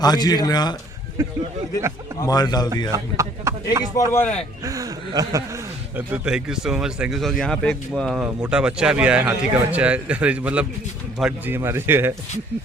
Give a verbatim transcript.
आज ही एक नया माल डाल दिया आपने। एक स्पॉट बॉल है। तो thank you so much, thank you so much. यहाँ पे एक मोटा बच्चा भी आया, हाथी का बच्चा है, मतलब भट्ट जी हमारे है।